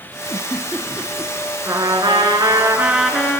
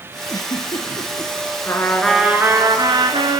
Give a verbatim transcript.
(no speech)